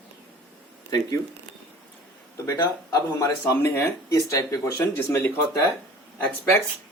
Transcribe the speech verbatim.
Thank you. तो बेटा अब हमारे सामने है इस टाइप के क्वेश्चन जिसमें लिखा होता है एक्सपेक्ट्स